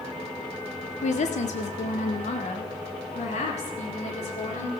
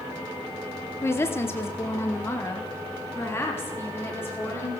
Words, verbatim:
Resistance was born on the morrow. Perhaps even it was formed